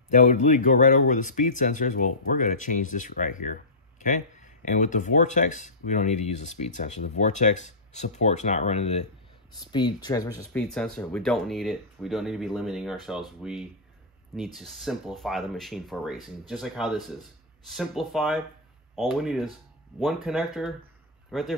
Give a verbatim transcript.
that would really go right over the speed sensors. Well, we're going to change this right here, okay? And with the Vortex, we don't need to use the speed sensor. The Vortex supports not running the speed transmission speed sensor. We don't need it. We don't need to be limiting ourselves. We need to simplify the machine for racing, just like how this is. Simplify. All we need is one connector right there.